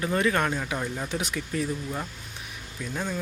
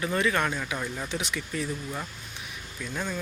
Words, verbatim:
ഇടുന്നവർ കാണുക കേട്ടോ, ഇല്ലാത്തൊരു സ്കിപ്പ് ചെയ്ത് പോവുക. പിന്നെ നിങ്ങൾ